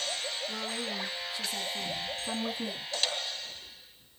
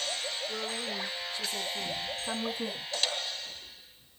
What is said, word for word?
Lorraine, she said faintly, come with me.